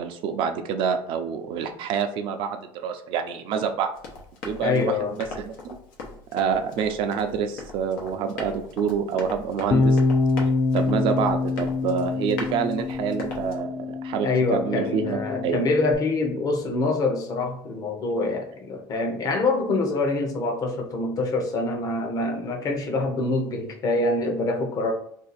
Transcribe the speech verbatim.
السوق بعد كده او الحياه فيما بعد الدراسه، يعني ماذا بعد؟ بيبقى أيوة. واحد بس آه ماشي انا هدرس آه وهبقى دكتور او هبقى مهندس، طب ماذا بعد؟ طب آه هي دي فعلا الحياه اللي انت حابب ايوه تكمل كان فيها؟ كان بيبقى فيه بص النظر الصراحه في الموضوع، يعني لو فاهم يعني برضه كنا صغيرين سبعتاشر تمنتاشر سنه، ما ما ما كانش الواحد بالنضج الكفايه يعني يقدر ياخد قرار